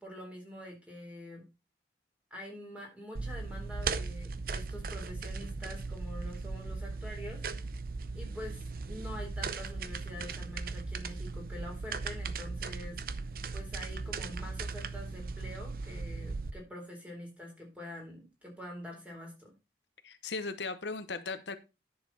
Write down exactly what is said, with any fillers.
por lo mismo de que hay ma- mucha demanda de, de estos profesionistas como lo somos los actuarios, y pues no hay tantas universidades, al menos aquí en México, que la oferten. Entonces pues hay como más ofertas de empleo que, que profesionistas que puedan, que puedan darse abasto. Sí, eso te iba a preguntar. ¿Te, te